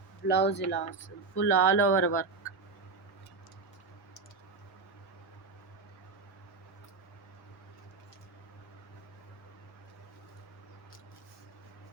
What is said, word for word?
Blouse elas, full all over work.